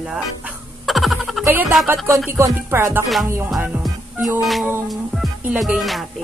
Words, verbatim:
Kaya dapat konti-konti product lang yung ano, yung ilagay natin.